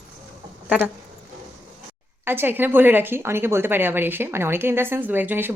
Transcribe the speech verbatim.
Tata. আচ্ছা, এখানে বলে রাখি, অনেকে বলতে পারে আবার এসে, মানে অনেকে ইন দ্য সেন্স দু একজন এসে